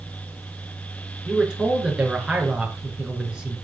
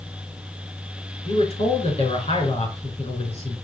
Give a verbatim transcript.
You were told that there were high rocks looking over the sea.